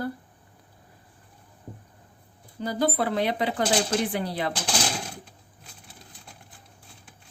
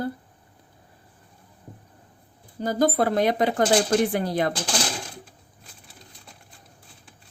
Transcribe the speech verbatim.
На дно форми я перекладаю порізані яблука.